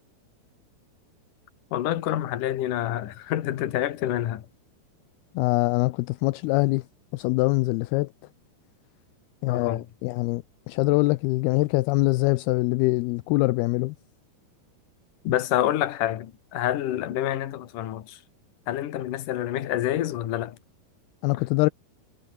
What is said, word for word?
والله الكرة المحلية دي أنا أنت تعبت منها. آه انا كنت في ماتش الاهلي وصن داونز اللي فات. آه اه. يعني مش قادر اقول لك الجماهير كانت عامله ازاي بسبب اللي بي... الكولر بيعمله. بس هقول لك حاجة، هل بما إن أنت كنت في الماتش، هل أنت من الناس اللي رميت أزايز ولا لأ؟ انا كنت ضارب